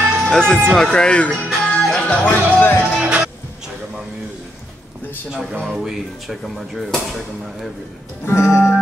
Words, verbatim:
That shit smell crazy. That's the only thing. Check out my music. Check out my weed. Check out my drip. Check out my everything.